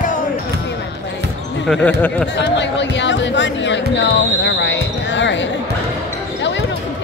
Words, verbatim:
So I'm like, well, yeah, but then like, no, they're right. All right.